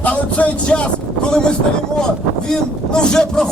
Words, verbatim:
Але цей час, коли ми стоїмо, він ну вже проходить.